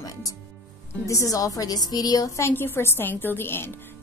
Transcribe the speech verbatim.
This is all for this video. Thank you for staying till the end.